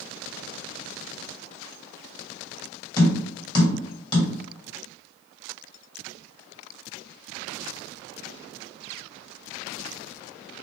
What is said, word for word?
(no speech)